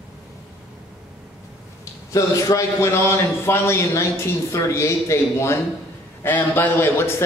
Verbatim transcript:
So the strike went on, and finally in nineteen thirty-eight they won. And by the way, what's that?